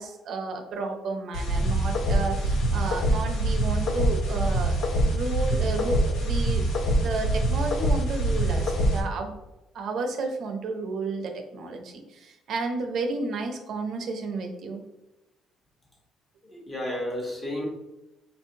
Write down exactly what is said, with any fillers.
a proper manner, not uh, uh, not we want to uh, rule uh, ru- we the technology want to rule us, the ourselves want to rule the technology. And very nice conversation with you. Yeah, yeah, same.